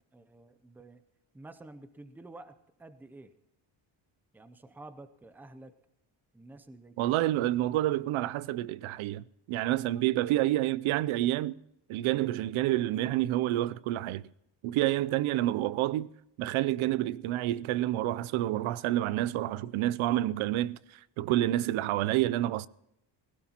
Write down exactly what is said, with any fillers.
ب... مثلا بتدي له وقت قد ايه؟ يعني صحابك، اهلك، الناس اللي زي كده. والله الموضوع ده بيكون على حسب الاتاحيه. يعني مثلا بيبقى في اي ايام، في عندي ايام الجانب الجانب المهني هو اللي واخد كل حياتي، وفي ايام تانية لما ببقى فاضي بخلي الجانب الاجتماعي يتكلم، واروح اسال واروح اسلم على الناس واروح اشوف الناس واعمل مكالمات لكل الناس اللي حواليا اللي انا بص